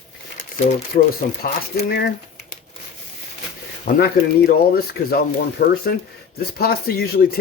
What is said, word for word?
So throw some pasta in there. I'm not going to need all this because I'm one person. This pasta usually takes